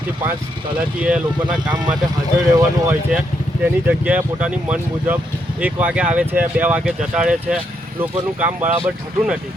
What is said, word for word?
થી પાંચ તલાટીએ લોકોના કામ માટે હાજર રહેવાનું હોય છે, તેની જગ્યાએ પોતાની મન મુજબ એક વાગે આવે છે, બે વાગે જતા રહે છે. લોકોનું કામ બરાબર થતું નથી.